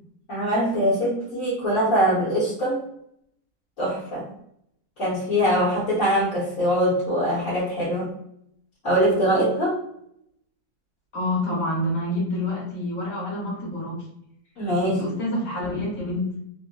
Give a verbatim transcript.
عملت يا ستي كنافة بالقشطة، تحفة. كانت فيها وحطيت عليها مكسرات وحاجات حلوة. أقولك طريقتها؟ اه طبعا، ده انا هجيب دلوقتي ورقة وقلم اكتب وراكي. انتي ماشي. استاذة في الحلويات يا بنتي.